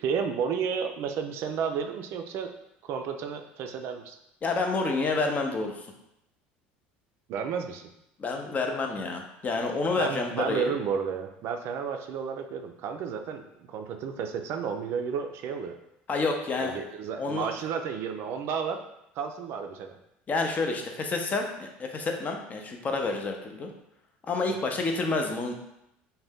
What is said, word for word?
Şeye, Mourinho'ya mesela bir sene daha verir misin yoksa kontratını fesheder misin? Ya ben Mourinho'ya vermem doğrusu. Vermez misin? Ben vermem ya. Yani onu vereceğim ben parayı. Ben veririm bu arada ya. Ben Fenerbahçeli olarak veririm. Kanka zaten kontratını feshetsen de on milyon euro şey oluyor. Ha yok yani. yani onu... Maaşı zaten yirmi. on daha var. Kalsın bari bir sene. Yani şöyle işte feshetsem, e, feshetmem. Yani çünkü para vereceğiz her türlü. Ama ilk başta getirmezdim. Onun